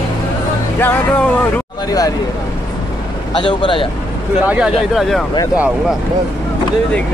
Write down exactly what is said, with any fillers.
क्या तो हमारी बारी है। आजा ऊपर आजा, आगे आजा, इधर आजा। मैं तो आऊँगा, मुझे भी देख